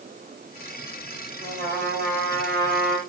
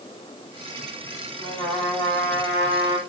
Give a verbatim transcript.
(no speech)